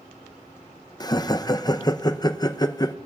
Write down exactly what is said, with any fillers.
(no speech)